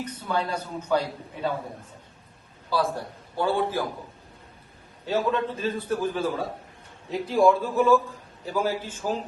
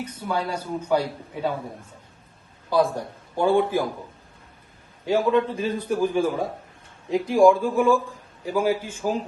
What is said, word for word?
Six minus root five, এটা আমাদের answer. পাঁচ দাগ। পরবর্তী অঙ্ক, এই অঙ্কটা একটু ধীরে সুস্থে বুঝবে তোমরা। একটি অর্ধগোলক এবং একটি শঙ্কু